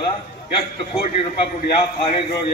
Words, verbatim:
ಎಷ್ಟು ಕೋಟಿ ರೂಪಾಯಿ ಕೊಟ್ಟು ಯಾವ ಕಾಲೇಜ್